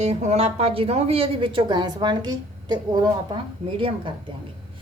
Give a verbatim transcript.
ਤੇ ਹੁਣ ਆਪਾਂ ਜਦੋਂ ਵੀ ਇਹਦੇ ਵਿੱਚੋਂ ਗੈਸ ਬਣ ਗਈ ਤੇ ਉਦੋਂ ਆਪਾਂ ਮੀਡੀਅਮ ਕਰ ਦਿਆਂਗੇ।